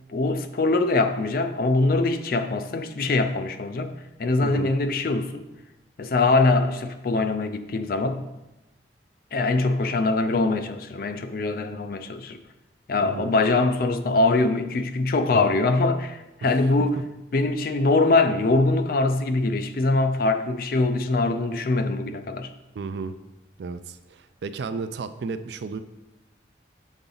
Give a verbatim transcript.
O sporları da yapmayacağım ama bunları da hiç yapmazsam hiçbir şey yapmamış olacağım. En Hı azından dedim hı. elimde bir şey olsun. Mesela hala işte futbol oynamaya gittiğim zaman e, en çok koşanlardan biri olmaya çalışırım. En çok mücadeleden olmaya çalışırım. Hı Ya hı. o bacağım sonrasında ağrıyor mu? iki üç gün çok ağrıyor ama yani bu benim için normal bir yorgunluk ağrısı gibi geliyor. Hiçbir zaman farklı bir şey olduğu için ağrıdığını düşünmedim bugüne kadar. Hı hı. Evet. Ve kendini tatmin etmiş olup